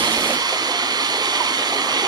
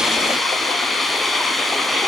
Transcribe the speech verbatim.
(no speech)